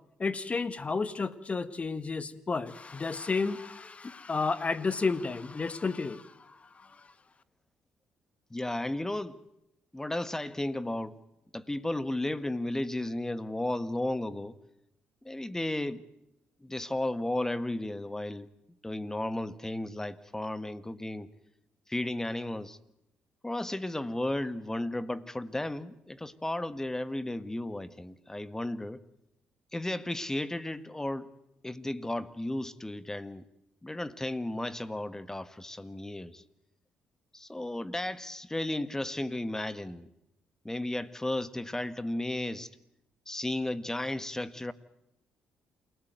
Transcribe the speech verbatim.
It's strange how structure changes, but the same uh, at the same time. Let's continue. Yeah, and you know what else I think about the people who lived in villages near the wall long ago. Maybe they they saw a wall every day while doing normal things like farming, cooking, feeding animals. For us, it is a world wonder, but for them, it was part of their everyday view. I think. I wonder if they appreciated it or if they got used to it and didn't think much about it after some years. So that's really interesting to imagine. Maybe at first they felt amazed seeing a giant structure